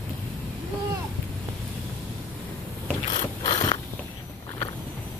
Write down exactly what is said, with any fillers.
(no speech)